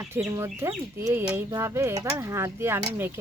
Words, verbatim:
কাঠির মধ্যে দিয়ে এইভাবে এবার হাত দিয়ে আমি মেখে